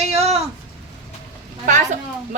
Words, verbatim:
Kayo. Pasok.